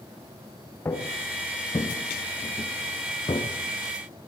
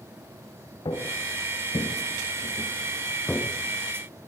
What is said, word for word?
(no speech)